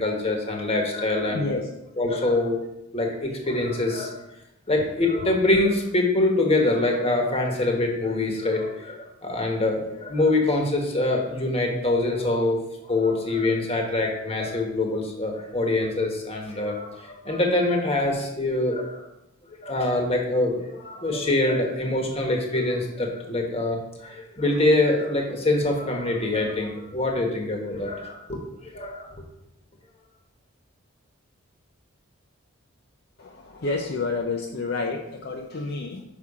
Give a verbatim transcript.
cultures and lifestyle, and Yes. also like experiences. Like it uh, brings people together. Like uh, fans celebrate movies, right? And uh, movie concerts uh, unite thousands of sports events, attract massive global uh, audiences, and uh, entertainment has uh, uh, like a, a shared emotional experience that like uh, build a like a sense of community. I think. What do you think about that? Yes, you are obviously right. According to me,